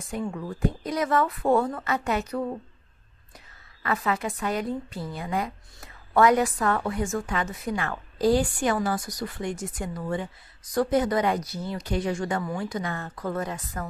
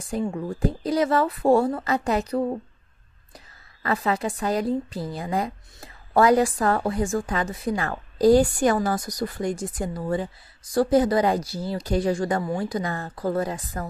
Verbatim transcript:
sem glúten e levar ao forno até que o, a faca saia limpinha, né? Olha só o resultado final. Esse é o nosso soufflé de cenoura, super douradinho, o queijo ajuda muito na coloração